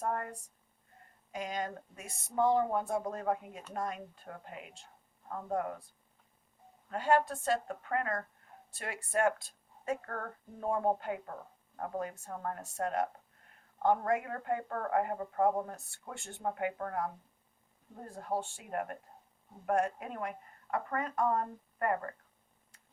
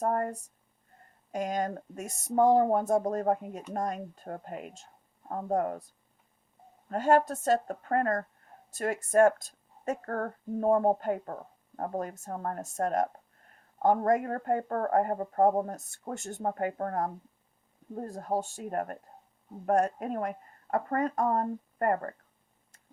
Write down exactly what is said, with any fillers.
size. And these smaller ones, I believe I can get nine to a page on those. I have to set the printer to accept thicker normal paper. I believe is how mine is set up. On regular paper, I have a problem. It squishes my paper and I lose a whole sheet of it. But anyway, I print on fabric.